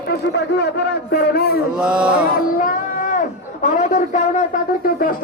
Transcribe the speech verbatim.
পশু পাখি অপরাধ করে নাই আল্লাহ আমাদের কারণে তাদেরকে কষ্ট